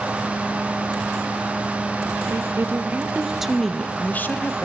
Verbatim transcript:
It, it really matters to me. I should have